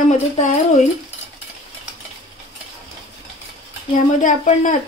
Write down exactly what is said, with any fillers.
मध्ये तयार होईल. यामध्ये आपण ना